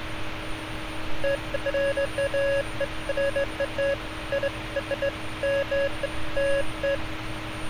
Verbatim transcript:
(no speech)